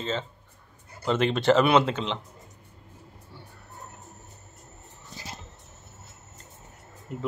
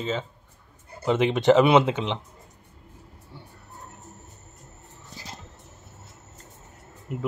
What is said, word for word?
गया पर्दे के पीछे, अभी मत निकलना।